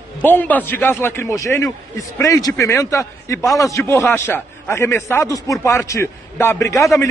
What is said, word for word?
bombas de gás lacrimogênio, spray de pimenta e balas de borracha, arremessados por parte da Brigada Militar